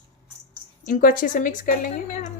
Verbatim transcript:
इनको अच्छे से मिक्स कर लेंगे।